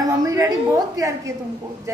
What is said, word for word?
Mummy daddy बहुत प्यार किए तुमको।